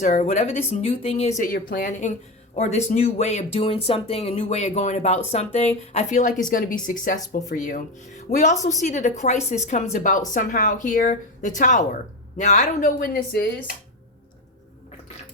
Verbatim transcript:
or whatever this new thing is that you're planning, or this new way of doing something, a new way of going about something, I feel like it's going to be successful for you. We also see that a crisis comes about somehow here, the Tower. Now, I don't know when this is.